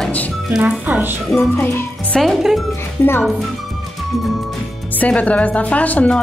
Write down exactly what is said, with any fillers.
Na faixa, na faixa. Sempre? Não. Sempre através da faixa? Não